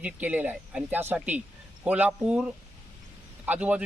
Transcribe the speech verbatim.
केलेला आहे आणि त्यासाठी कोल्हापूर आजूबाजू